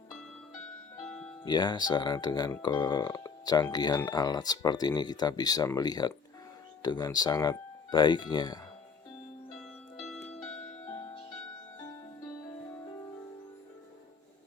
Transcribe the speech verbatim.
Ya, sekarang dengan kecanggihan alat seperti ini kita bisa melihat dengan sangat baiknya.